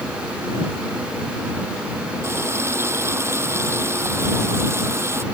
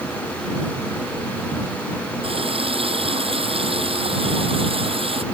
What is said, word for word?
(no speech)